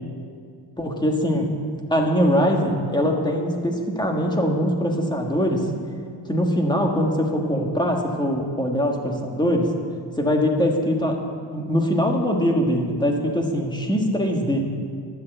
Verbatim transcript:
Porque, assim, a linha Ryzen, ela tem especificamente alguns processadores que no final, quando você for comprar, se for olhar os processadores, você vai ver que está escrito, ó, no final do modelo dele, está escrito assim, X três D.